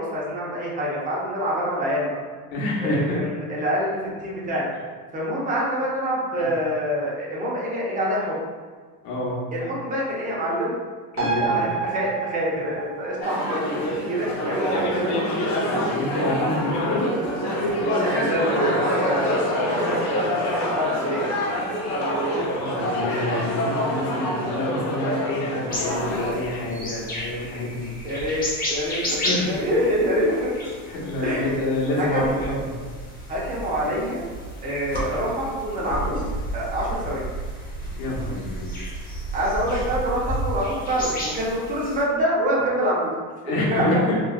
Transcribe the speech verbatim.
اصلا عايزين نعمل اي حاجه، فقعدنا نلعب انا والعيال بقى، ال- العيال اللي في التيم بتاعي. فالمهم قعدنا بقى نلعب، آه، المهم اجى اجى عليا حكم. اه. الحكم بقى كان ايه يا معلم؟ كان كان ايه؟ آه، تخيل تخيل كده انت اصحى في في تفكيرك يقول لك يا ريت يا ريت يا ريت. حكم حكموا عليا آه، راحه ضمن العقود عشر ثواني. عايز اقول لك بقى، رحت ادخل العقود فعلا، وكان الدكتور اسمها ده واقف جنب العقود.